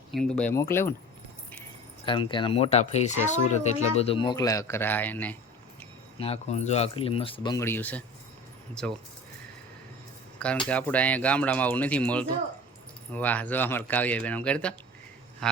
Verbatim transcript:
હિન્દુભાઈ મોકલાવ્યું ને, કારણ કે એના મોટા ફેસ છે સુરત એટલે બધું મોકલાવ્યા કરે. આ એને નાખું જો આ કેટલી મસ્ત બંગડીયું છે જો, કારણ કે આપણે અહીંયા ગામડામાં આવું નથી મળતું. વાહ જો અમારે કાવ્યાબેન આમ કરતા